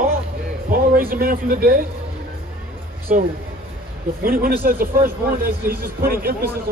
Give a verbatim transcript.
Paul raised a man from the dead. So when, when it says the firstborn, he's just putting emphasis on